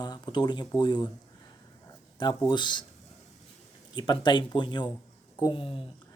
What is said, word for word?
putulin nyo po yun. Tapos ipantayin po nyo kung